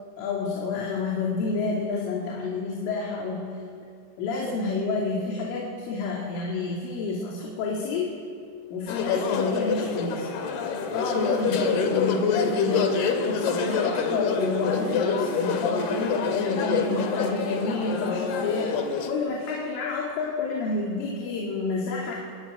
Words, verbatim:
أو سواء هتوديه نادي مثلا تعلميه سباحة أو لازم هيواجه في حاجات فيها، يعني في أصحاب كويسين وفي أصحاب كتير مش كويسين. طبعا لازم كل ما تحكي معاه أكتر كل ما هيديكي مساحة